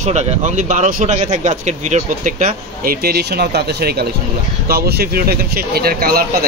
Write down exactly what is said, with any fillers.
টাকা অনলি বারোশো টাকায় থাকবে আজকের ভিডিওর প্রত্যেকটা এই ট্রেডিশনাল তাঁতের শাড়ি কালেকশনগুলো। তো অবশ্যই ভিডিওটা একদম শেষ। এটার কালারটা